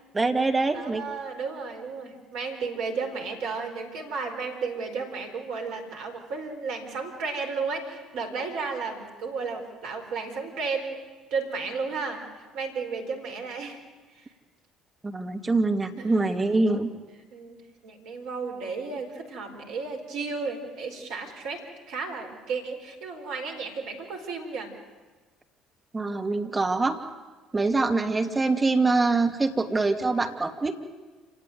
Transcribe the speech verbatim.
Đấy, đấy, đấy, mình Ờ, đúng rồi, đúng rồi. Mang tiền về cho mẹ, trời ơi, những cái bài mang tiền về cho mẹ cũng gọi là tạo một cái làn sóng trend luôn ấy. Đợt đấy ra là cũng gọi là tạo một làn sóng trend trên mạng luôn ha. Mang tiền về cho mẹ này. ờ, nói chung là nhạc của người ấy Ừ, nhạc Đen Vâu để ờ, thích hợp để chill này, để xả stress khá là ok. Nhưng mà ngoài nghe nhạc thì bạn có coi phim không vậy? ờ, mình có mấy dạo này hay xem phim ờ, khi cuộc đời cho bạn quả quýt.